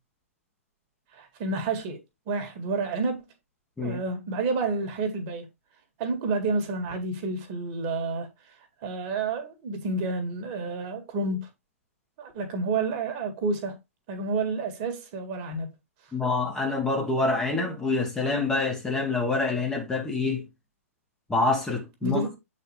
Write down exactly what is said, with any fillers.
في المحاشي واحد ورق عنب. مم. آه بعديها بقى الحاجات الباقية. يعني ممكن بعديها مثلا عادي فلفل، آه آه بتنجان، آه كرنب. لكن هو ال- آه، كوسة. لكن هو الأساس ورق عنب. ما انا برضو ورق عنب، ويا سلام بقى، يا سلام لو ورق العنب ده بايه، بعصرة بت- نص